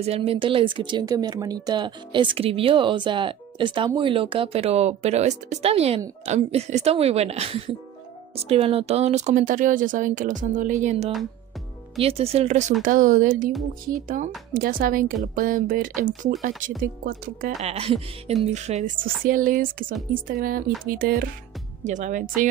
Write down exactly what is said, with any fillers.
Especialmente la descripción que mi hermanita escribió, o sea, está muy loca, pero, pero est- está bien, está muy buena. Escríbanlo todo en los comentarios, ya saben que los ando leyendo. Y este es el resultado del dibujito. Ya saben que lo pueden ver en Full H D cuatro K en mis redes sociales, que son Instagram y Twitter. Ya saben, sigan.